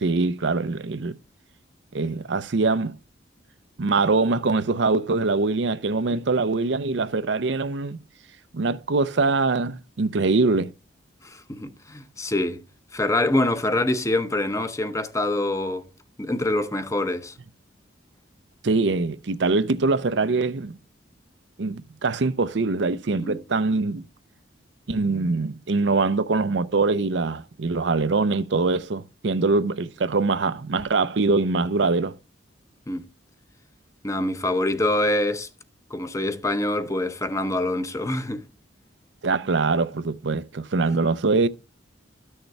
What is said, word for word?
Sí, claro, él, él, eh, hacía maromas con esos autos de la Williams. En aquel momento la Williams y la Ferrari eran un- una cosa increíble. Sí, Ferrari, bueno, Ferrari siempre, ¿no? Siempre ha estado entre los mejores. Sí, eh, quitarle el título a Ferrari es in- casi imposible. O sea, y siempre están in- in- innovando con los motores y, la, y los alerones y todo eso, siendo el, el carro más, a- más rápido y más duradero. Mm. No, mi favorito es, como soy español, pues Fernando Alonso. Ya, claro, por supuesto. Fernando Alonso es